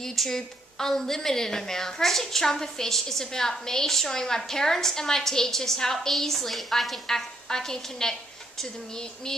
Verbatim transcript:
YouTube unlimited amount. Project Trumpetfish is about me showing my parents and my teachers how easily I can act, I can connect to the music.